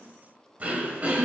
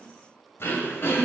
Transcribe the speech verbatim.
(no speech)